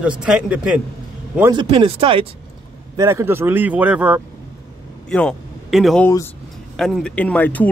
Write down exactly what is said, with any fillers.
Just tighten the pin. Once the pin is tight, then I can just relieve whatever, you know, in the hose and in my tool